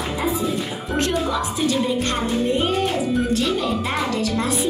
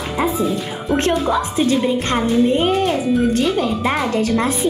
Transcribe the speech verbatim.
Assim, o que eu gosto de brincar mesmo, de verdade, é de massinha.